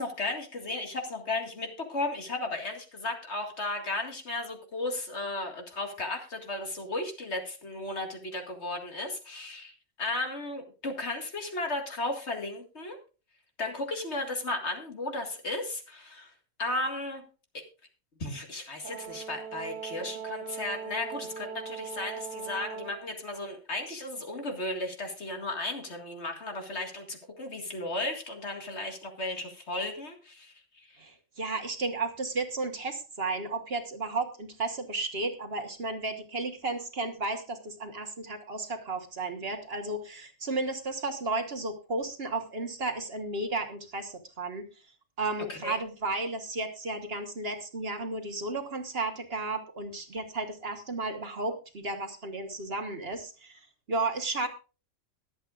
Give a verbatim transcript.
noch gar nicht gesehen, ich habe es noch gar nicht mitbekommen. Ich habe aber ehrlich gesagt auch da gar nicht mehr so groß äh, drauf geachtet, weil es so ruhig die letzten Monate wieder geworden ist. Ähm, du kannst mich mal da drauf verlinken, dann gucke ich mir das mal an, wo das ist. Ähm, ich weiß jetzt nicht, bei, bei Kirchenkonzerten, na gut, es könnte natürlich sein, dass die sagen, die machen jetzt mal so ein, eigentlich ist es ungewöhnlich, dass die ja nur einen Termin machen, aber vielleicht um zu gucken, wie es läuft und dann vielleicht noch welche folgen. Ja, ich denke auch, das wird so ein Test sein, ob jetzt überhaupt Interesse besteht. Aber ich meine, wer die Kelly-Fans kennt, weiß, dass das am ersten Tag ausverkauft sein wird. Also zumindest das, was Leute so posten auf Insta, ist ein mega Interesse dran. Ähm, okay. Gerade weil es jetzt ja die ganzen letzten Jahre nur die Solokonzerte gab und jetzt halt das erste Mal überhaupt wieder was von denen zusammen ist. Ja, ist schade.